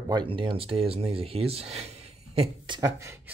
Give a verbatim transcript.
waiting downstairs, and these are his. it, uh, he's